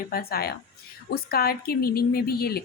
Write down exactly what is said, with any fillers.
पास आया। उस कार्ड के मीनिंग में भी ये